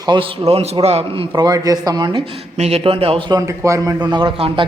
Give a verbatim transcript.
House loans కూడా provide చేస్తామండి. మీకు ఎటువంటి హౌస్ లోన్ రిక్వైర్మెంట్ ఉన్నా కూడా కాంటాక్ట్